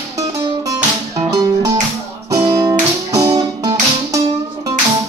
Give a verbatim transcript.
(no speech)